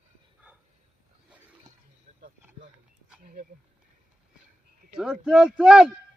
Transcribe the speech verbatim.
चल चल चल